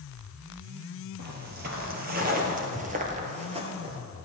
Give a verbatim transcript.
(no speech)